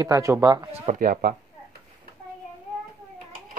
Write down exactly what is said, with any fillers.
Kita coba seperti apa.